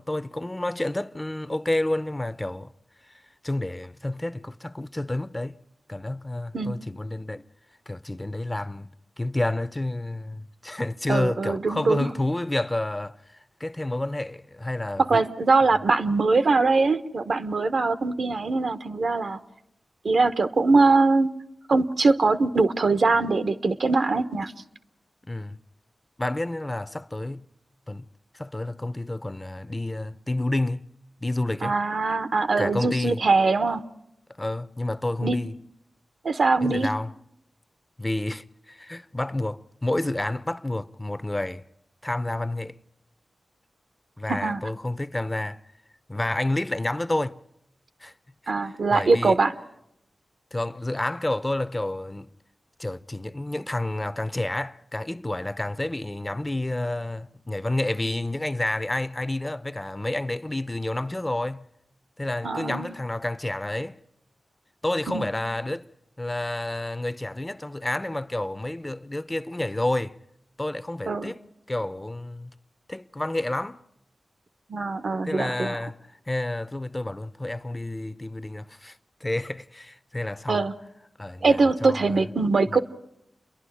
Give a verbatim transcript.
tôi thì cũng nói chuyện rất ừ, ok luôn, nhưng mà kiểu chung để thân thiết thì cũng chắc cũng chưa tới mức đấy. Cảm giác ờ, Ừ. tôi chỉ muốn đến đấy, kiểu chỉ đến đấy làm kiếm tiền thôi chứ Ừ, chưa kiểu ừ, đúng không có hứng đúng. thú với việc ờ, kết thêm mối quan hệ hay là Hoặc việc. là do là bạn mới vào đây ấy, kiểu bạn mới vào công ty này nên là thành ra là ý là kiểu cũng ờ, không chưa có đủ thời gian để để để kết bạn ấy nhỉ. Ừ. Bạn biết là sắp tới tuần sắp tới là công ty tôi còn ờ, đi ờ, team building ấy, đi du lịch ấy, À, à cả ở công du, du lịch ty. hè đúng không? Ờ, nhưng mà tôi không Đi. đi. Thế sao Biết không tại đi? sao? Vì bắt buộc mỗi dự án bắt buộc một người tham gia văn nghệ, và tôi không thích tham gia, và anh lead lại nhắm tới tôi. À, là Bởi yêu cầu vì bạn. thường dự án kiểu của tôi là kiểu kiểu chỉ những những thằng nào càng trẻ ấy, càng ít tuổi là càng dễ bị nhắm đi ờ, nhảy văn nghệ, vì những anh già thì ai ai đi nữa, với cả mấy anh đấy cũng đi từ nhiều năm trước rồi, thế là cứ nhắm tới Ờ, thằng nào càng trẻ là ấy. Tôi thì không phải ừm, là đứa là người trẻ duy nhất trong dự án, nhưng mà kiểu mấy đứa đứa kia cũng nhảy rồi, tôi lại không phải ừ, tiếp kiểu thích văn nghệ lắm. ờ, ờ, Thế hiểu, hiểu. là, thế là lúc ấy tôi bảo luôn thôi em không đi team building đâu. thế thế là xong, Ờ. ở Ê, nhà tôi tôi cho. thấy mấy mấy công